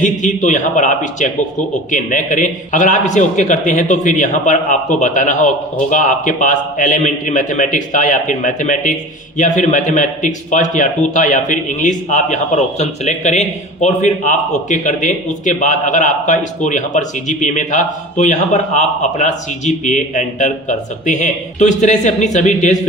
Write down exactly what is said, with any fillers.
थी तो यहाँ पर आप इस चेकबॉक्स को ओके न करें। अगर आप इसे ओके करते हैं तो फिर यहाँ पर आपको बताना हो, होगा आपके पास एलिमेंट्री मैथमेटिक्स था या फिर मैथमेटिक्स या फिर मैथमेटिक्स फर्स्ट या टू था या फिर इंग्लिश। आप यहाँ पर ऑप्शन सेलेक्ट करें और फिर आप ओके कर दें। उसके बाद अगर आपका स्कोर यहाँ पर सीजीपीए में था तो यहाँ पर आप अपना सीजीपीए एंटर कर सकते हैं। तो इस तरह से अपनी सभी टेस्ट